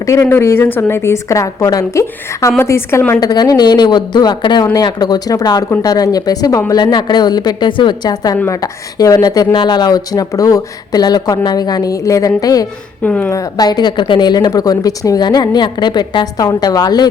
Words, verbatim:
ఒకటి రెండు రీజన్స్ ఉన్నాయి తీసుకురాకపోవడానికి. అమ్మ తీసుకెళ్ళమంటది కానీ నేను వద్దు, అక్కడే ఉన్నాయి, అక్కడికి వచ్చినప్పుడు ఆడుకుంటారు అని చెప్పేసి బొమ్మలన్నీ అక్కడే వదిలిపెట్టేసి వచ్చేస్తాను అనమాట. ఏమన్నా తిరణాలు అలా వచ్చినప్పుడు పిల్లలకు కొన్నవి కానీ లేదంటే బయటకు ఎక్కడికైనా వెళ్ళినప్పుడు కొనిపించినవి కానీ అన్నీ అక్కడే పెట్టేస్తూ ఉంటాయి. వాళ్ళే